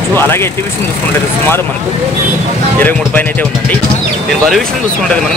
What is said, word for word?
అలాగే ఎత్తి విషయం చూసుకున్నట్లయితే సుమారు మనకు ఇరవై మూడు పైన అయితే ఉందండి. దీని బరువు విషయం చూసుకున్నట్లయితే మనకు